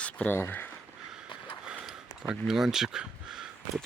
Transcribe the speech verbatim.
справи. Так, Міланчик